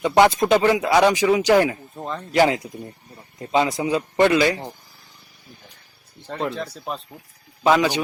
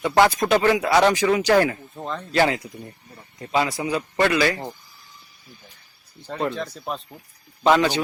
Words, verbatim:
तर पाच फुटापर्यंत आरामशीर उंची आहे ना? या नाही तर तुम्ही ते पानं समजा पडलंय, पानाची